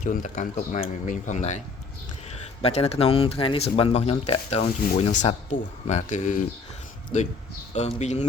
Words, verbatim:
chôn tạc căn cục mày mình mình phòng đấy và cho nên không thay đi sự bận bọc nhóm tẹt tao chủng mũi nhang sạt pù mà cứ đôi bị những